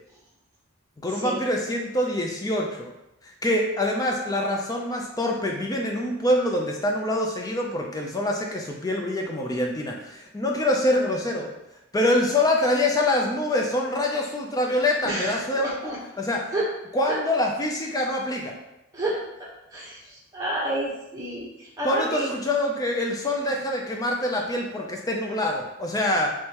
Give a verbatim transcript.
con un sí. vampiro de ciento dieciocho. Que además, la razón más torpe, viven en un pueblo donde está nublado seguido porque el sol hace que su piel brille como brillantina. No quiero ser grosero, pero el sol atraviesa las nubes, son rayos ultravioleta. O sea, ¿cuándo la física no aplica? Ay, sí. ¿Cuándo tú has escuchado que el sol deja de quemarte la piel porque esté nublado? O sea,